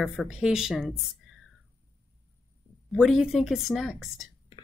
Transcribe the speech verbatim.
for patients. What do you think is next?